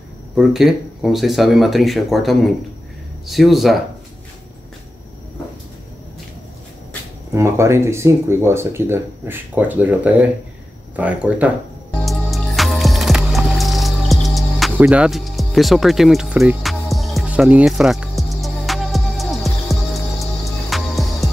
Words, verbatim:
Porque, como vocês sabem, matrincha corta muito. Se usar uma quarenta e cinco, igual essa aqui da a chicote da J R, vai cortar. Cuidado, vê se eu apertei muito o freio. Essa linha é fraca.